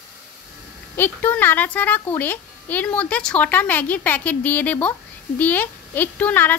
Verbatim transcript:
একটু নাড়াচাড়া করে এর মধ্যে ছটা ম্যাগির প্যাকেট দিয়ে দেব। দিয়ে একটু নাড়া